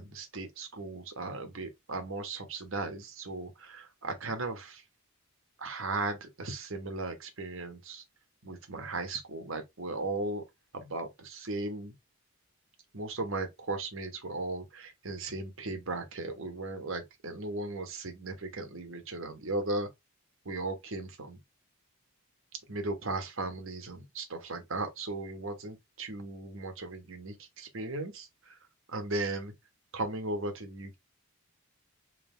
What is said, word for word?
the state schools are a bit are more subsidized. So I kind of had a similar experience with my high school. Like we're all about the same. Most of my course mates were all in the same pay bracket. We weren't like, and no one was significantly richer than the other. We all came from middle class families and stuff like that. So it wasn't too much of a unique experience. And then coming over to U